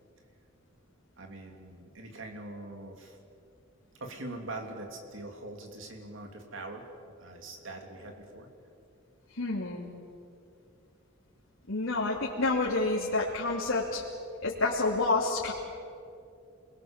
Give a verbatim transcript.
I mean, any kind of of human value that still holds the same amount of power as that we had before? Hmm. No, I think nowadays that concept is that's a lost.